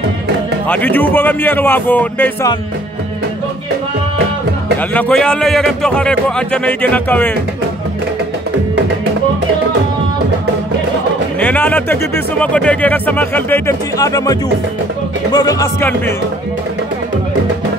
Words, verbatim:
Khady Diouf borom yéen waago ndeysaan yal na ko yàlla yërëm to xare ko àjjana yi gën a kawe nee naa la tëgg bi su ma ko déggee rek sama xel day dem ci Adama Diouf mbëru askan bi